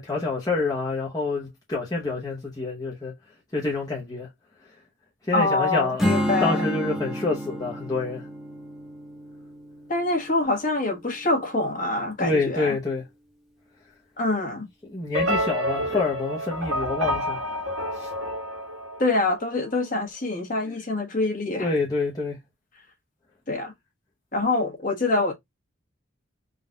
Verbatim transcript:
挑挑事儿啊，然后表现表现自己，就是就这种感觉。现在想想，哦、当时就是很社死的很多人。但是那时候好像也不社恐啊，感觉。对对对。嗯。年纪小嘛，荷尔蒙分泌比较旺盛。对啊，都都想吸引一下异性的注意力。对对对。对啊，然后我记得我。